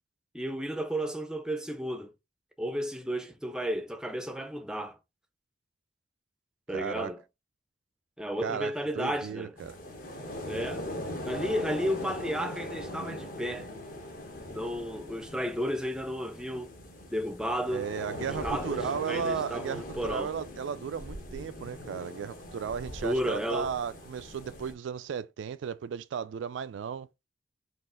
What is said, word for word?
e o hino da coroação de Dom Pedro segundo. Ouve esses dois que tu vai, tua cabeça vai mudar. Tá ligado? Caraca. É outra Caraca, mentalidade, doideira, né? Cara. É. Ali, ali o patriarca ainda estava de pé. Não, os traidores ainda não haviam derrubado. É, a guerra cultural, ela, a guerra cultural ela, ela dura muito tempo, né, cara? A guerra cultural a gente dura, acha que ela, ela... Tá, começou depois dos anos setenta, depois da ditadura, mas não.